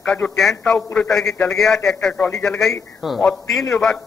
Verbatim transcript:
का जो टेंट था वो पूरी तरह से जल गया, ट्रैक्टर ट्रॉली जल गई और तीन युवक